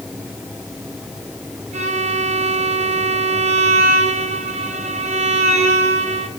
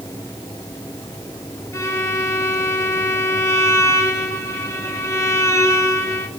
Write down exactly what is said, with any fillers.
(no speech)